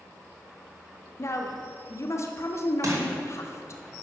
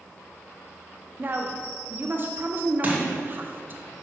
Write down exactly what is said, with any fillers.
Now, you must promise me not to be puffed.